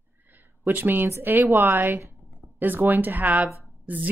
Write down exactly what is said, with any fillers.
which means A Y is going to have